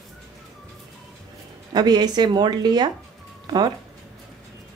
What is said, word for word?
अभी ऐसे मोड़ लिया और